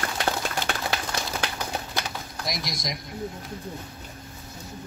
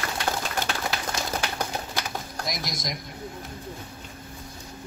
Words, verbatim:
Thank you, sir.